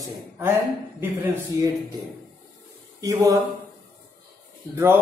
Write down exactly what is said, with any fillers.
and differentiate them. Even draw